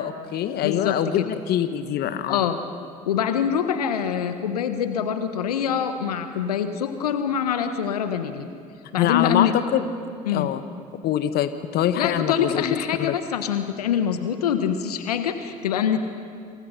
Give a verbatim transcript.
أوكي، أيوه، أو بالضبط جبنة كده. كيري دي بقى، آه. آه، وبعدين رُبع كوباية زبدة برضه طرية مع كوباية سكر ومع معلقة صغيرة فانيليا، أنا بعدين على بقى ما بن أعتقد إمم. آه، قولي طيب، كنت هاقول لك حاجة لأ عن كنت هاقول لِك المخبوزات آخر حاجة بتستخدم بس عشان تتعمل مضبوطة وما تنسيش حاجة، تبقى من